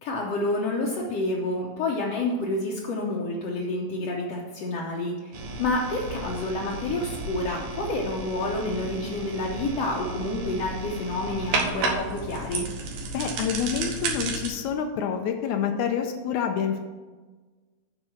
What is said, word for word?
Cavolo, non lo sapevo. Poi a me incuriosiscono molto le lenti gravitazionali. Ma per caso la materia oscura può avere un ruolo nell'origine della vita o comunque in altri fenomeni ancora poco chiari? Beh, al momento non ci sono prove che la materia oscura abbia inf-